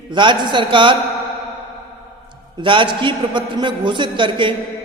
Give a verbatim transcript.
राज्य सरकार राजकीय प्रपत्र में घोषित करके